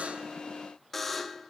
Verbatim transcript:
(no speech)